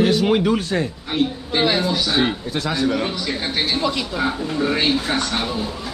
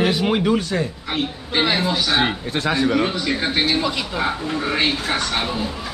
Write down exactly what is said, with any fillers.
Es muy dulce. Sí, esto es ácido, ¿no? Un poquito. Un rey cazador.